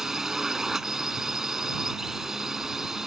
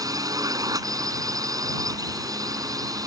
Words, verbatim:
(no speech)